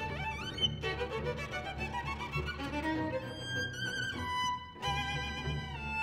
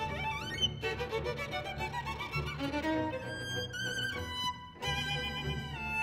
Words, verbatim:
(no speech)